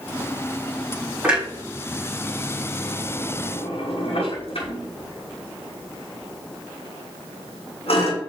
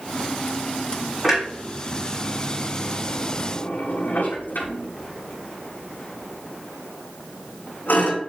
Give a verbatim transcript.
(no speech)